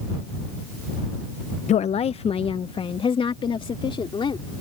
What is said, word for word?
Your life, my young friend, has not been of sufficient length